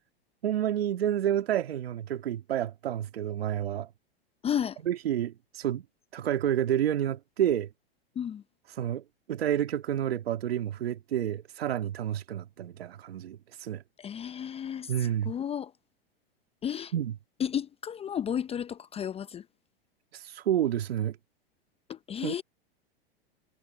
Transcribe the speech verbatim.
ほんまに全然歌えへんような曲いっぱいあったんですけど、前は。はい。ある日、そう、高い声が出るようになって、うん。その、歌える曲のレパートリーも増えて、さらに楽しくなったみたいな感じですね。えー、すうん。ごい。え、うん。え、一回もボイトレとか通わず？そうですね。えー、